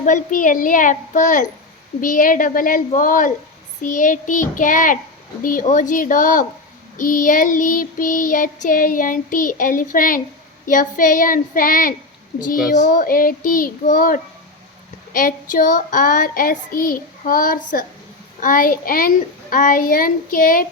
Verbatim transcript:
double P L A Apple, B A double L ball, C A T cat, D O G dog, E L E P H A N T elephant, F A N fan, ji O A T goat, H O R S E horse, I N I N के